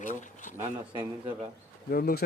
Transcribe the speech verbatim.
Oh, nana, same in the